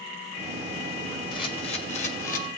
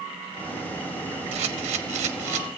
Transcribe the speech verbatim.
(no speech)